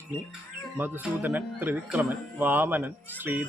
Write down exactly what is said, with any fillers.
Madhusoodanan, Trivikraman, Vamanan, Shri